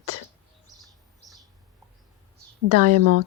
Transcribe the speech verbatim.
Diamond